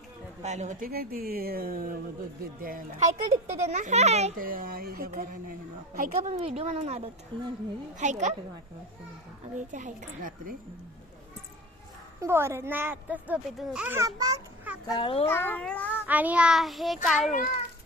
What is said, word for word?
काल होती काय ती दूध बीत द्यायला. हायका दिसते त्यांना. हाय हायका पण व्हिडिओ बनवणार आहोत. हायका अगं इथे हायका रात्री बरं नाही आताच झोपेतून उठले. काळू आणि आहे काळू